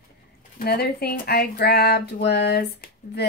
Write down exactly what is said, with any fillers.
Another thing I grabbed was the